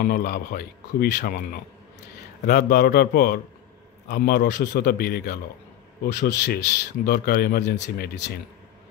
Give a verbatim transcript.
লাভ হয়, খুবই সামান্য। রাত বারোটার পর আম্মার অসুস্থতা বেড়ে গেল। ওষুধ শেষ, দরকার এমার্জেন্সি মেডিসিন।